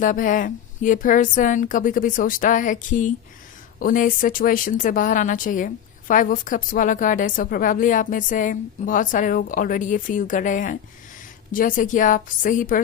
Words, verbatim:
मतलब है ये पर्सन कभी कभी सोचता है कि उन्हें इस सिचुएशन से बाहर आना चाहिए। फाइव ऑफ कप्स वाला कार्ड है, सो प्रोबेबली आप में से बहुत सारे लोग ऑलरेडी ये फील कर रहे हैं जैसे कि आप सही पर